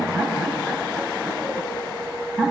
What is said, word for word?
(no speech)